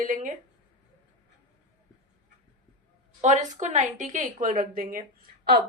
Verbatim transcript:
ले लेंगे और इसको नाइन्टी के इक्वल रख देंगे। अब